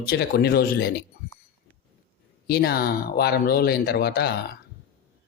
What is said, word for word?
వచ్చిన కొన్ని రోజులేని ఈయన వారం రోజులు అయిన తర్వాత